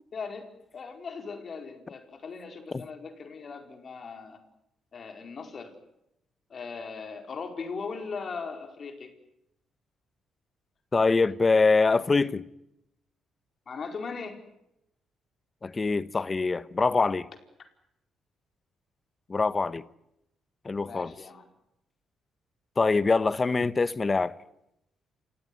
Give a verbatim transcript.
يعني آه، بنهزر قاعدين. طيب خليني اشوف، بس انا اتذكر مين يلعب مع آه، النصر. آه، اوروبي هو ولا افريقي؟ طيب آه، افريقي. معناته ماني. اكيد صحيح، برافو عليك. برافو عليك. حلو ماشي يا خالص. مان. طيب يلا خمن انت اسم لاعب.